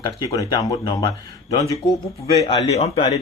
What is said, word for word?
quatre qui est connecté en mode normal. Donc du coup, vous pouvez aller, on peut aller